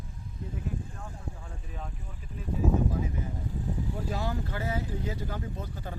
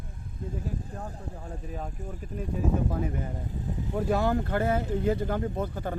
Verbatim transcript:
ये देखें क्या सूरत हाल है दरिया की और कितनी तेज़ी से पानी बह रहा है। और जहाँ हम खड़े हैं ये जगह भी बहुत खतरनाक